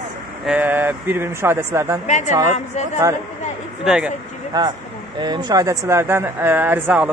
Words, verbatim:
e, bir-bir müşahidəçilərdən çağır. Bir dəqiqə. Hə, e, müşahidəçilərdən e, ərizə alıb.